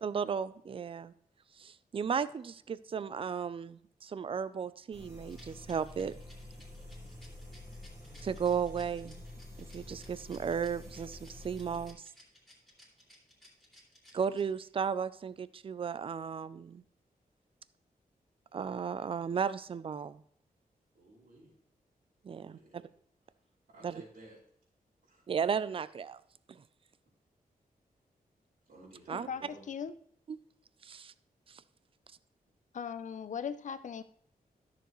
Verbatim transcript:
A little, yeah. You might could just get some um some herbal tea may just help it to go away. If you just get some herbs and some sea moss. Go to Starbucks and get you a um a, a medicine ball. Yeah, that'll, that'll, that. yeah, that'll knock it out. All right. Thank you. Um, what is happening